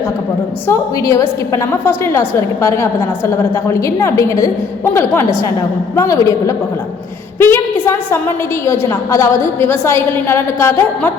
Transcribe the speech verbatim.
பார்க்க போகிறோம். ஸோ வீடியோவை ஸ்கிப் பண்ணாமல் ஃபர்ஸ்ட் அண்ட் லாஸ்ட் வரைக்கும் பாருங்கள். அப்போ தான் நான் சொல்ல வர தகவல் என்ன அப்படிங்கிறது உங்களுக்கும் அண்டர்ஸ்டாண்ட் ஆகும். வாங்க வீடியோக்குள்ளே போகலாம். பிஎம் கிசான் சம்மன் நிதி யோஜனா, அதாவது விவசாயிகளின் நலனுக்காக